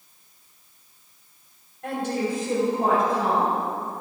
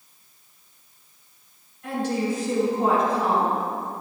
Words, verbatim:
And do you feel quite calm?